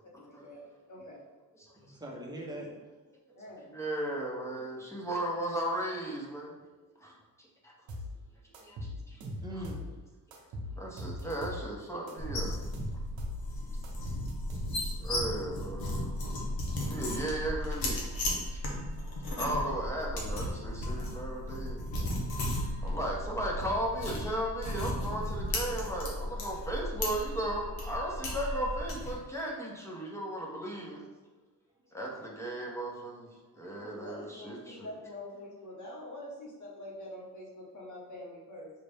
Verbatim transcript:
Okay. Sorry to hear that. Yeah, man. She's one of the ones I raised, man. Mm. That's it. Yeah, that shit fucked me up. Yeah, yeah, yeah, yeah, yeah. I don't know what happened, though. They said it's never did. I'm like, somebody call me and tell me I'm going to the game. I'm like, I'm looking on Facebook. You know, I don't see nothing on Facebook. It can't be true. You don't want to believe it. After the game, motherfuckers. Yeah, that shit true. Nothing on Facebook. I don't want to see stuff like that on Facebook from my family first.